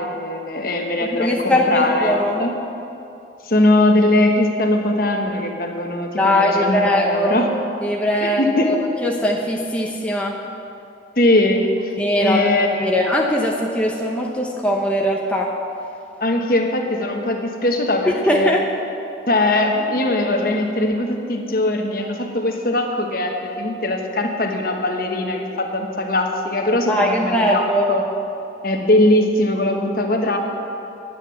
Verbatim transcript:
e me ne andrò a Che scarpe comprare. sono? Sono delle cristallopotamere che valgono tipo Dai, ti prego, cento euro. ti prego, che io sto in fississima. Sì, Sì, no, devo dire. e Anche se ho sentito che sono molto scomode in realtà. anche io infatti sono un po' dispiaciuta perché cioè, io me le vorrei mettere tipo tutti i giorni. Hanno fatto questo tacco che è praticamente la scarpa di una ballerina che fa danza classica, però sopra Dai, che come il bello. tacco è bellissimo con la punta quadrata.